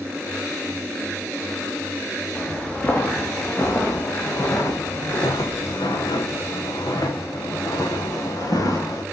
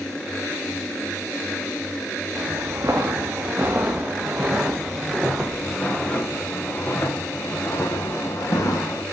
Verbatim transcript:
(no speech)